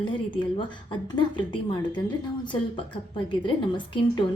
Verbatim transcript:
Colour ಇದೆಯಲ್ವ ಅದನ್ನ ವೃದ್ಧಿ ಮಾಡುತ್ತೆ. ಅಂದರೆ ನಾವು ಒಂದು ಸ್ವಲ್ಪ ಕಪ್ಪಾಗಿದ್ದರೆ ನಮ್ಮ ಸ್ಕಿನ್ ಟೋನ್